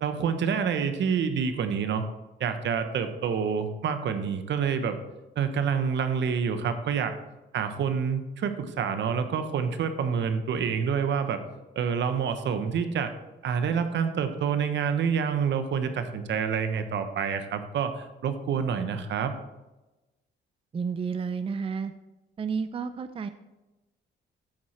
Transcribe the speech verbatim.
เราควรจะได้อะไรที่ดีกว่านี้เนาะอยากจะเติบโตมากกว่านี้ก็เลยแบบเออกำลังลังเลอยู่ครับก็อยากหาคนช่วยปรึกษาเนาะแล้วก็คนช่วยประเมินตัวเองด้วยว่าแบบเออเราเหมาะสมที่จะอ่าได้รับการเติบโตในงานหรือยังเราควรจะตัดสินใจอะไรยังไงต่อไปอะครับก็รบกวนหน่อยนะครับยินดีเลยนะคะตรงนี้ก็เข้าใจ